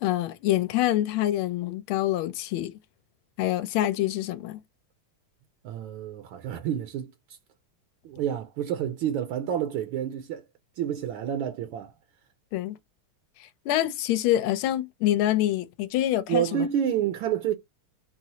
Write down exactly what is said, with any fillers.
呃，眼看他人高楼起，还有下一句是什么？嗯，好像也是，哎呀，不是很记得，反正到了嘴边就现记不起来了那句话。对，那其实呃，像你呢，你你最近有看什么？我最近看的最